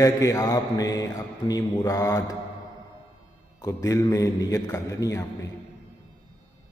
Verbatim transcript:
है कि आपने अपनी मुराद को दिल में नियत कर लेनी है आपने